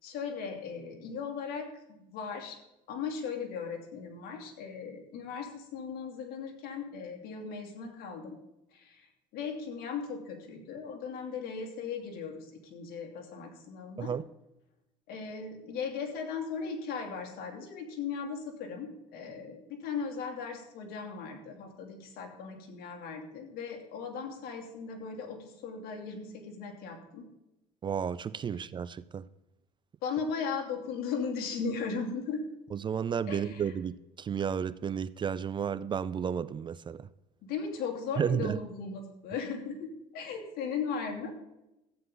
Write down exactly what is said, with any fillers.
Şöyle e, iyi olarak var ama şöyle bir öğretmenim var. E, üniversite sınavına hazırlanırken e, bir yıl mezuna kaldım ve kimyam çok kötüydü. O dönemde L Y S'ye giriyoruz ikinci basamak sınavına. Aha. E, Y G S'den sonra iki ay var sadece ve kimyada sıfırım. E, bir tane özel ders hocam vardı. Haftada iki saat bana kimya verdi ve o adam sayesinde böyle otuz soruda yirmi sekiz net yaptım. Wow, çok iyiymiş gerçekten. Bana bayağı dokunduğunu düşünüyorum. O zamanlar benim de öyle bir kimya öğretmenine ihtiyacım vardı. Ben bulamadım mesela. Değil mi? Çok zor bir de onu bulması. Senin var mı?